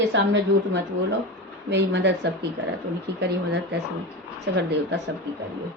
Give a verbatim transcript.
के सामने झूठ मत बोलो, मेरी मदद सबकी करा, तो उनकी करी मदद कैसे सगर देवता सबकी करियो।